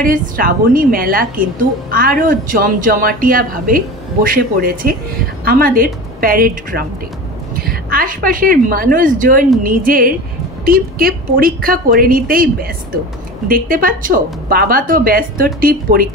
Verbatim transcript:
শ্রাবণী মেলা কিন্তু আরও জমজমাটিয়াভাবে বসে পড়েছে আমাদের প্যারেড গ্রাউন্ডে। আশপাশের মানুষজন নিজের টিপকে পরীক্ষা করে নিতেই ব্যস্ত। দেখতে পাচ্ছ, বাবা তো ব্যস্ত টিপ পরীক্ষা